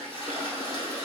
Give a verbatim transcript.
(no speech)